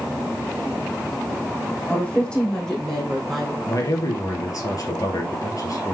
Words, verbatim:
Over fifteen hundred men were violent. Why everywhere that's not so public? That's just